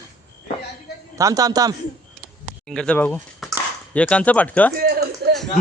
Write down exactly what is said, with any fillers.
थांब थांब थांब इंगरचं बघू एकांचं पाटकं